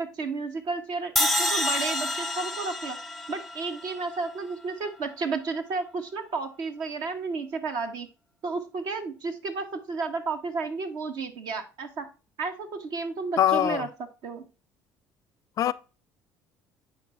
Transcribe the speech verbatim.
बच्चे musical chair इसमें तो बड़े बच्चे सबको रख लो। बट एक गेम ऐसा रखना जिसमें सिर्फ बच्चे बच्चे, जैसे कुछ ना टॉफीज वगैरह हमने नीचे फैला दी तो उसको क्या है, जिसके पास सबसे ज्यादा टॉफीज आएंगी वो जीत गया, ऐसा ऐसा कुछ गेम तुम बच्चों के लिए हाँ रख सकते हो। हाँ